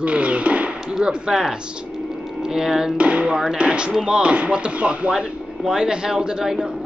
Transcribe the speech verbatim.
grew. You grew up fast. And you are an actual moth. What the fuck? Why did, why the hell did I know?